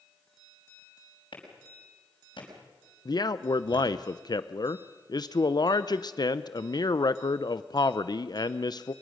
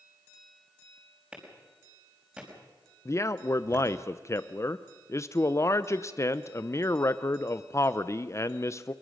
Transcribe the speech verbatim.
The outward life of Kepler is to a large extent a mere record of poverty and misfortune.